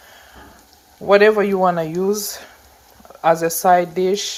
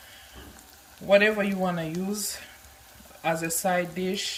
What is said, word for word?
whatever you want to use as a side dish.